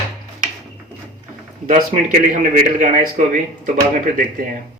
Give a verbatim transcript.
दस मिनट के लिए हमने वेट लगाना है इसको अभी, तो बाद में फिर देखते हैं।